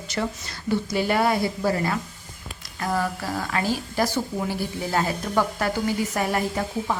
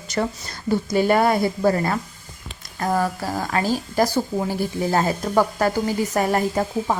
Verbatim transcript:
स्वच्छ धुतलेल्या आहेत बरण्या आणि त्या सुकवून घेतलेल्या आहेत. तर बघता तुम्ही दिसायलाही त्या खूप